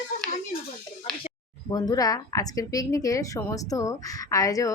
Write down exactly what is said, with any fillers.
বন্ধুরা, আজকের পিকনিকের সমস্ত আয়োজন